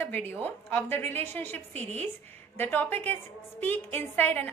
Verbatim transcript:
video of the relationship series. The topic is Speak Inside and